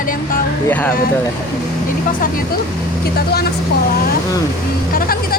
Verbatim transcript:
ada yang tahu. Iya, ya. Betul ya. Jadi kosannya tuh kita tuh anak sekolah. Hmm. Karena kan kita